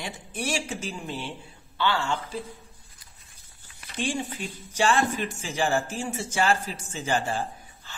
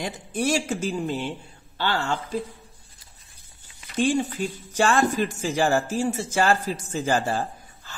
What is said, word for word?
एक दिन में आप तीन फीट चार फीट से ज्यादा तीन से चार फीट से ज्यादा